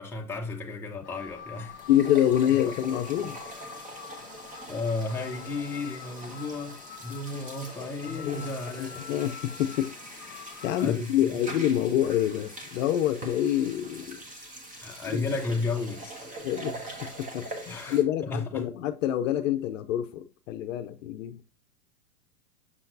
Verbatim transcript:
عشان انت عارف انت كده كده هتعيط يعني. تيجي كده اغنيه لحسام معصوم. اه هيجيلي موضوع دموع في عيني زعلان. يا عم هيجيلي موضوع ايه بس؟ ده هو تلاقيه هيجيلك متجوز. خلي بالك حتى لو حتى لو جالك انت اللي هترفض، خلي بالك دي